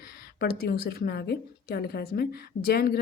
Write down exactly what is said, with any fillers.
पढ़ती हूँ सिर्फ मैं आगे क्या लिखा है इसमें। जैन ग्रंथ